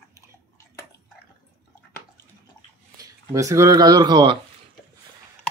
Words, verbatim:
বেশি করে গাজর খাওয়া।